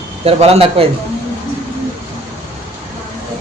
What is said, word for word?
जरा बలం తక్కువైంది.